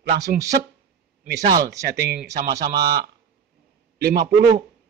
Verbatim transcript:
langsung set, misal setting sama-sama lima puluh